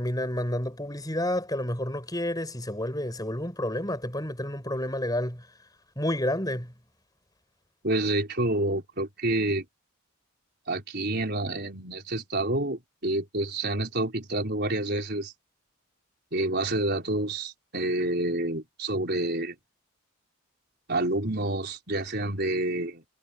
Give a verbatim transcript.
terminan mandando publicidad que a lo mejor no quieres y se vuelve, se vuelve un problema, te pueden meter en un problema legal muy grande. Pues de hecho, creo que aquí en la- en este estado, eh, pues se han estado filtrando varias veces eh, bases de datos eh, sobre alumnos, ya sean de